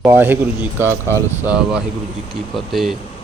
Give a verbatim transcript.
ਵਾਹਿਗੁਰੂ ਜੀ ਕਾ ਖਾਲਸਾ ਵਾਹਿਗੁਰੂ ਜੀ ਕੀ ਫਤਿਹ।